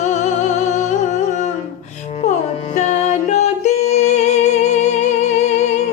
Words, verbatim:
পদ্মা নদী